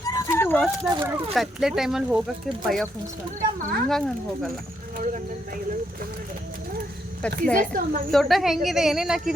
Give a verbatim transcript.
ಕತ್ಲೆ ಟೈಮಲ್ಲಿ ಹೋಗೋಕ್ಕೆ ಭಯ ಫ್ರೆಂಡ್ಸ್. ಹಂಗಾಗಿ ನಾನು ಹೋಗಲ್ಲ. ಕತ್ಲೆ ತೋಟ ಹೆಂಗಿದೆ, ಏನೇನು ಹಾಕಿ